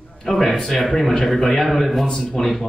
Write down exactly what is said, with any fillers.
Okay, so yeah, pretty much everybody. I voted once in twenty twelve.